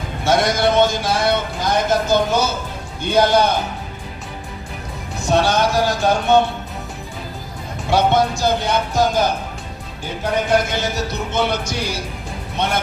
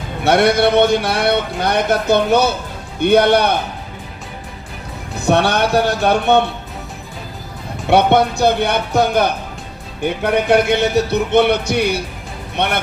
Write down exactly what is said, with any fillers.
నరేంద్ర మోదీ నాయకత్వంలో ఇవాళ సనాతన ధర్మం ప్రపంచ వ్యాప్తంగా ఎక్కడెక్కడికి వెళ్ళైతే తుర్కోళ్ళు వచ్చి మన